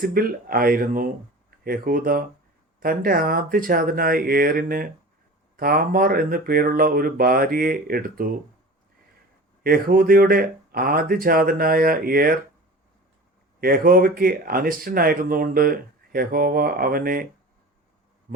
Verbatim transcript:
CIBIL ആയിരുന്നു. യഹൂദ തൻ്റെ ആദ്യജാതനായ ഏറിന് താമാർ എന്നു പേരുള്ള ഒരു ഭാര്യയെ എടുത്തു. യഹൂദയുടെ ആദ്യജാതനായ ഏർ യഹോവയ്ക്ക് അനിഷ്ടനായിരുന്നുകൊണ്ട് യഹോവ അവനെ